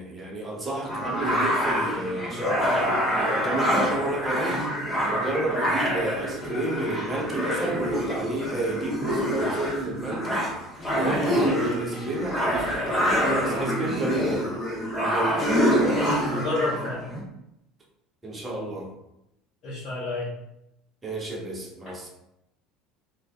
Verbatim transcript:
يعني انصحك قبل ما تدخل شارع تعمل حاجه وانا كمان جرب اجيب ايس كريم من الملك مثلا وقلت عليه جيب من الملك ان شاء الله. ايش فعلا؟ ايش بس مع السلامه.